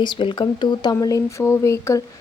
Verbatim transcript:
Welcome to Tamil Info Vehicle.